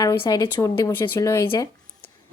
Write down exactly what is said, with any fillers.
আর ওই সাইডে ছর্দি বসেছিল এই যে।